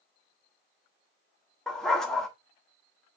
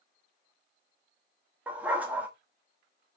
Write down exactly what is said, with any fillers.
(no speech)